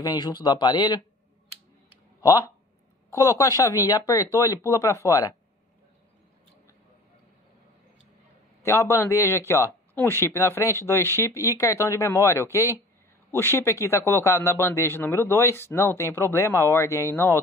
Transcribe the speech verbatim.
Vem junto do aparelho. Ó. Colocou a chavinha e apertou, ele pula pra fora. Tem uma bandeja aqui, ó. Um chip na frente, dois chips e cartão de memória, ok? O chip aqui está colocado na bandeja número dois. Não tem problema, a ordem aí não altera.